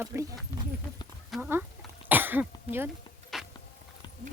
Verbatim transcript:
આપણી હા જો